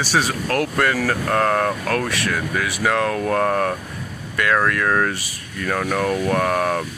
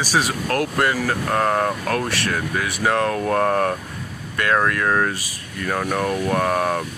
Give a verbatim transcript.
This is open uh, ocean. There's no uh, barriers, you know, no uh,